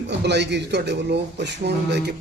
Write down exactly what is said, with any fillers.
ਬੁਲਾਈ ਗਈ ਤੁਹਾਡੇ ਵੱਲੋਂ ਪਸ਼ੂਆਂ ਨੂੰ ਲੈ ਕੇ